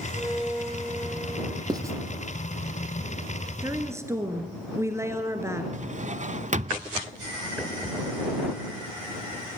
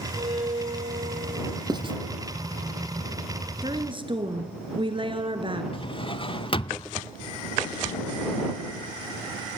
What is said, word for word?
During the storm, we lay on our back.